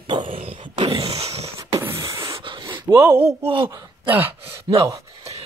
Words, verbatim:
Whoa, whoa, uh, no.